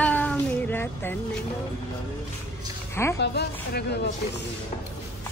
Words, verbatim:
मेरा तन है पापा रख लो वापस।